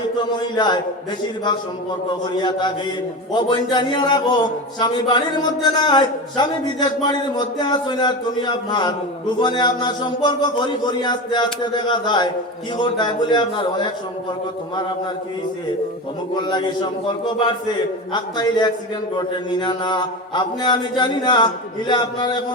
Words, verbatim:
মহিলায় বেশিরভাগ সম্পর্ক করিয়া থাকে। ও বোন জানিয়া রাখো, স্বামী বাড়ির মধ্যে নাই, স্বামী বিদেশ বাড়ির মধ্যে আসো না, তুমি আপনার দুজনে আপনার সম্পর্ক করি করি আস্তে আস্তে দেখা যায় কি করতায় বলে আপনার অনেক সম্পর্ক তোমার আপনার কি হয়েছে অমুকর লাগে সম্পর্ক বাড়ছে, আপনার অ্যাক্সিডেন্ট ঘটে নিনা না, আপনি আমি জানি না, ইলে আপনার এখন